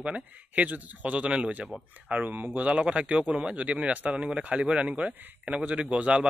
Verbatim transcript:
কাৰণে সেই জুতিটো সযতনে লৈ যাব আৰু গজালৰ কথা কিয় ক'লো মই যদি আপুনি ৰাস্তা ৰানিং কৰে খালী ভৰি ৰানিং কৰে কেনেকৈ যদি গজাল বা